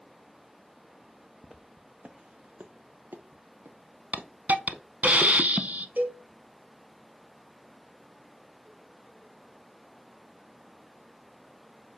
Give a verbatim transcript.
(no speech)